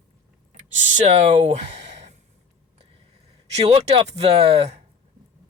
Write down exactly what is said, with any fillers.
So she looked up the